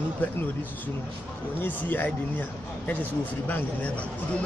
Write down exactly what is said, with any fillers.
nipa na odi susu no onye C I D ni a na je se wo free bank na ba